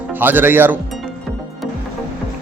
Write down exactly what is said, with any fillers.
హాజరయ్యారు.